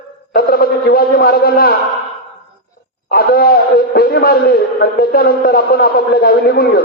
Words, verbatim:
छत्रपती शिवाजी महाराजांना आता एक फेरी मारली आणि त्याच्यानंतर आपण आपापल्या गावी निघून गेलो.